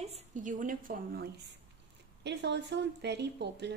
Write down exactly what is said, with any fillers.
is uniform noise. It is also very popular